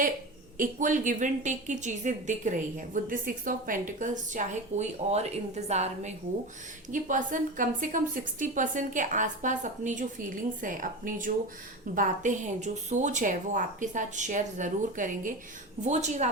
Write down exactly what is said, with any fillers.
Equal give and take की चीजें दिख रही है with the six of pentacles. चाहे कोई और इंतजार में हो, ये पर्सन कम से कम सिक्सटी परसेंट के आसपास अपनी जो फीलिंग्स है, अपनी जो बातें हैं, जो सोच है, वो आपके साथ शेयर जरूर करेंगे। वो चीज